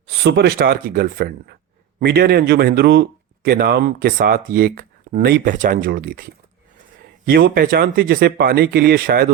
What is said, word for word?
Superstar की girlfriend. Media ने अंजुम हिंदरू के नाम के साथ ये एक नई पहचान जोड़ दी थी। ये वो पहचान थी जिसे पाने के लिए शायद